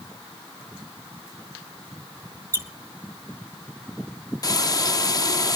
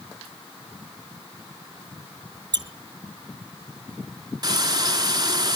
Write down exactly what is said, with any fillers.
(no speech)